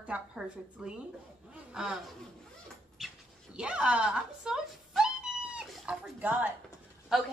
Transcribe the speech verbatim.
out perfectly. Um, yeah, I'm so excited. I forgot. Okay.